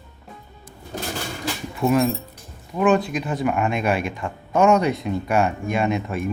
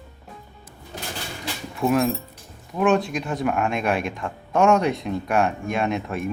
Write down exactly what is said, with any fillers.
보면 부러지기도 하지만 안에가 이게 다 떨어져 있으니까 이 안에 더